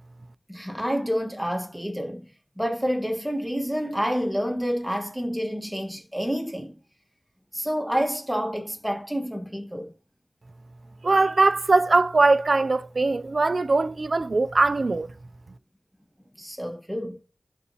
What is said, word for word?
I don't ask either, but for a different reason, I learned that asking didn't change anything. So I stopped expecting from people. Well, that's such a quiet kind of pain when you don't even hope anymore. So true.